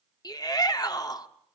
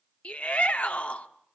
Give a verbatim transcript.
Yeah!